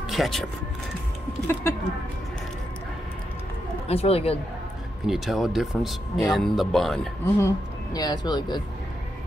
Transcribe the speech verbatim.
Ketchup. It's really good. Can you tell a difference yeah. in the bun? Mm-hmm. Yeah, it's really good.